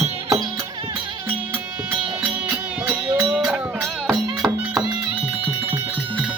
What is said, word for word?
(no speech)